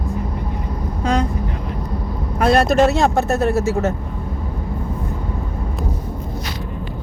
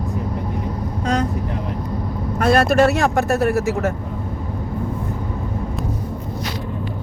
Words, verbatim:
അതിനകത്തൂടെ ഇറങ്ങി അപ്പുറത്തെ തുരങ്കത്തിൽ കൂടെ.